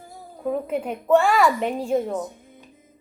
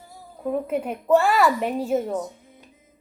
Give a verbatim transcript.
그렇게 될 거야, 매니저죠.